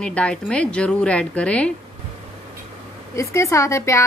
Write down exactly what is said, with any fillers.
Diet में जरूर add करें। इसके साथ है प्याज